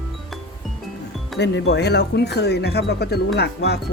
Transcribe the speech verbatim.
เล่นบ่อยๆให้เราคุ้นเคยนะครับเราก็จะรู้หลักว่า